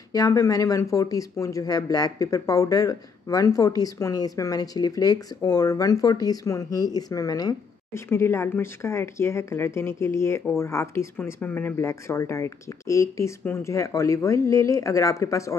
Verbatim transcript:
यहाँ पे मैंने वन फोर टीस्पून जो है black pepper powder, one four teaspoon ही इसमें मैंने चिली फ्लेक्स और वन फोर टीस्पून ही इसमें मैंने कश्मीरी लाल मिर्च का ऐड किया है कलर देने के लिए, और हाफ़ टी स्पून इसमें मैंने ब्लैक सॉल्ट ऐड किया। एक टीस्पून जो है ऑलिव ऑयल ले ले, अगर आपके पास